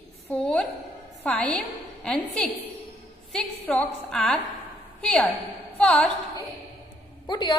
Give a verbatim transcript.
four, five and six. Six frogs are here. First, put your